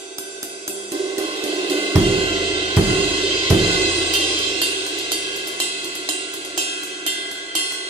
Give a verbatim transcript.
(no speech)